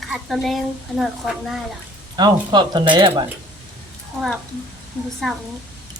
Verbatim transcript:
ขาดตัวแรงขนาดของหน้าล่ะเอ้าครอบตอนไหนอ่ะบัดครอบดูเสาร์นี้